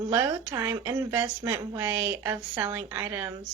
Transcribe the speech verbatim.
low time investment way of selling items.